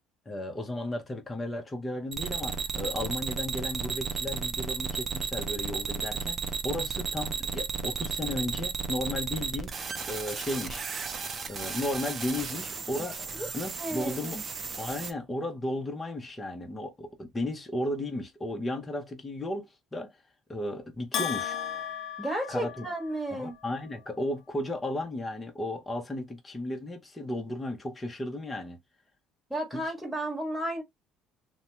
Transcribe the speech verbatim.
Eee, o zamanlar tabii kameralar çok yaygın değil ama, eee, Almanya'dan gelen gurbetçiler videolarını çekmişler böyle yolda giderken. Orası tam ya otuz sene önce normal bildiğin, eee, şeymiş, eee, normal denizmiş. Oranın doldurma Aynen, ora doldurmaymış yani. No o deniz orada değilmiş. O yan taraftaki yol da, eee, bitiyormuş. Karadeniz Gerçekten Hı hı. mi? Aynen. Ka o koca alan yani o Alsanik'teki çimlerin hepsi doldurmaymış. Çok şaşırdım yani. Ya Hiç kanki ben bunlar